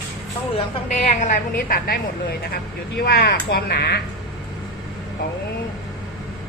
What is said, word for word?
ทองเหลืองทองแดงอะไรพวกนี้ตัดได้หมดเลยนะครับอยู่ที่ว่าความหนาของ